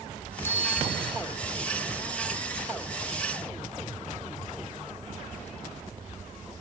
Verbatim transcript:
(no speech)